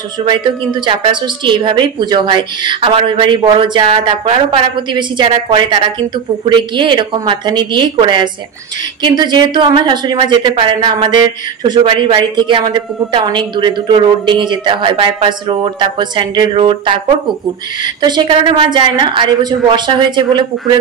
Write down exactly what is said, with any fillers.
শ্বশুরবাড়িতেও কিন্তু চাপড়া ষষ্ঠী এইভাবেই পুজো হয়। আমার ওই বাড়ি বড় যা, তারপর আরো পাড়া প্রতিবেশী যারা করে তারা কিন্তু পুকুরে গিয়ে এরকম মাথানি দিয়েই করে আসে। কিন্তু যেহেতু আমার শাশুড়ি মা যেতে পারে না, আমাদের শ্বশুরবাড়ির বাড়ি থেকে আমাদের পুকুরটা অনেক দূরে, দুটো রোড ডেঙে যেতে হয়, বাইপাস রোড, তারপর স্যান্ডেল রোড, তারপর পুকুর। তো সে কারণে মা যায় না। আর এবছর বর্ষা হয়েছে বলে পুকুরে